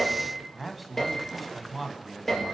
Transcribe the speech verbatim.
Perhaps the other fish might want it.